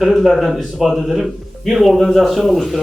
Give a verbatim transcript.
kredilerden istifade edelim. Bir organizasyon oluşturalım.